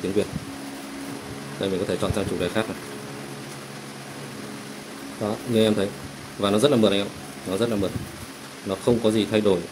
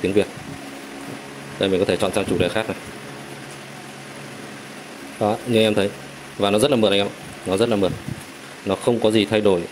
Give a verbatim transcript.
tiếng Việt. Đây mình có thể chọn sang chủ đề khác này. Đó, như em thấy. Và nó rất là mượt anh em ạ. Nó rất là mượt. Nó không có gì thay đổi